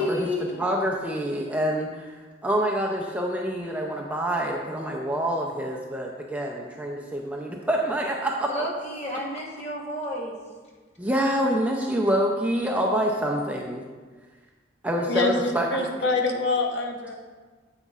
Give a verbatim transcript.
for his photography, and oh my god, there's so many that I want to buy to put on my wall of his, but again, I'm trying to save money to put in my house. Loki, I miss your voice. Yeah, we miss you, Loki. I'll buy something. I was so inspired.